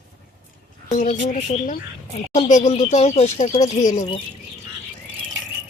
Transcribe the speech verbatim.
ঝিংড়ে ঝিংড়ে করলাম। এখন বেগুন দুটো আমি পরিষ্কার করে ধুয়ে নেব।